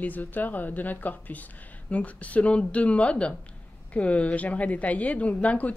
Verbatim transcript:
les auteurs de notre corpus. Donc selon deux modes que j'aimerais détailler. Donc d'un côté,